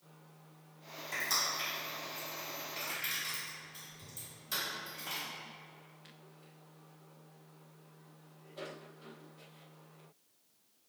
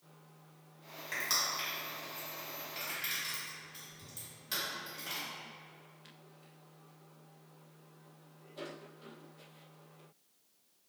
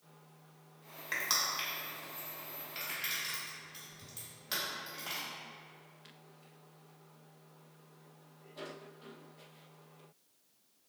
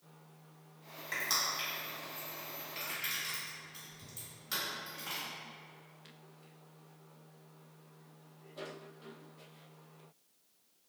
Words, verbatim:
(no speech)